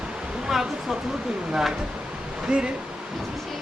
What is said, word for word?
Bunlar da satılık ürünlerdir. Derin.